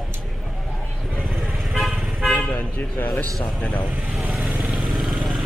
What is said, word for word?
Ini banjir kayak les saatnya dong.